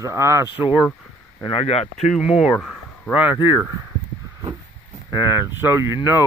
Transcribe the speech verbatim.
The eyesore, and I got two more right here. And so you know